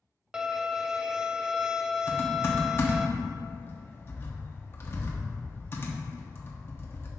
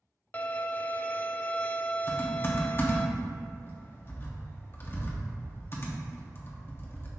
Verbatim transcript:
(no speech)